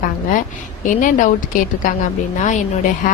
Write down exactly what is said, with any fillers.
என்ன டவுட் கேட்டிருக்காங்க அப்படின்னா, என்னோட